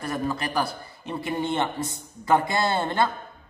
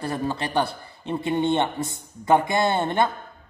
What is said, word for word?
هاد النقيطات يمكن ليا نص الدار كامله